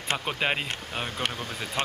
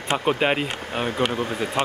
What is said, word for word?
Taco Daddy. I'm gonna go visit Taco